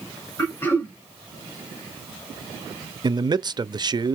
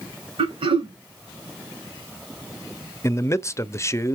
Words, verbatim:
In the midst of the shoe